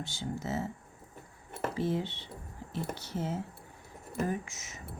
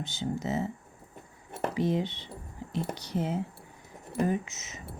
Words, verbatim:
Şimdi bir, iki, üç,